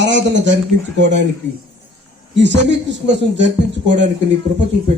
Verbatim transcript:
ఆరాధన జరిపించుకోవడానికి, ఈ semi Christmas జరిపించుకోవడానికి నీ కృప చూపెట్టు.